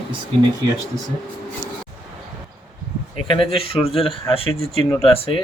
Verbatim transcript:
স্ক্রিনে কি আসতেছে, এখানে যে সূর্যের হাসি যে চিহ্নটা আছে